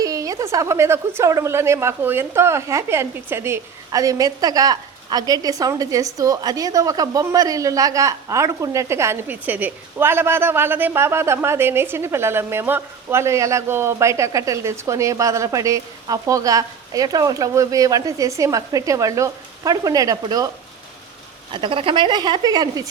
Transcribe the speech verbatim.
ఈత సభ మీద కూర్చోవడంలోనే మాకు ఎంతో హ్యాపీ అనిపించేది. అది మెత్తగా ఆ గట్టి సౌండ్ చేస్తూ అదేదో ఒక బొమ్మరీలు లాగా ఆడుకున్నట్టుగా అనిపించేది. వాళ్ళ బాధ వాళ్ళదే, మా బాధ మాదేనే. చిన్నపిల్లలం మేము. వాళ్ళు ఎలాగో బయట కట్టెలు తెచ్చుకొని బాధలు పడి ఆ పొగ ఎట్లా అట్లా ఊపి వంట చేసి మాకు పెట్టేవాళ్ళు. పడుకునేటప్పుడు అదొక రకమైన హ్యాపీగా అనిపించేది.